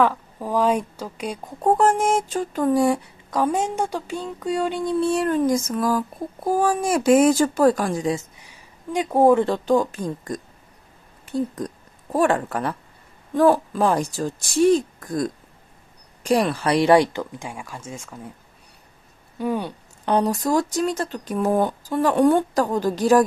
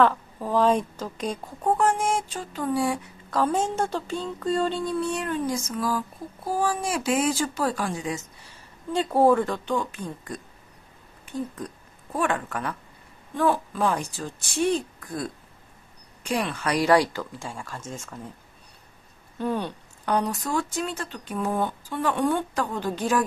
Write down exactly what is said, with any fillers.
ホワイト系。ここがね、ちょっとね、画面だとピンク寄りに見えるんですが、ここはね、ベージュっぽい感じです。で、ゴールドとピンク。ピンク、コーラルかなの、まあ一応チーク兼ハイライトみたいな感じですかね。うん。あの、スウォッチ見た時も、そんな思ったほどギラ